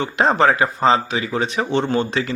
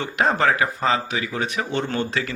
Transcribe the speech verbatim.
লোকটা আবার একটা ফাঁদ তৈরি করেছে, ওর মধ্যে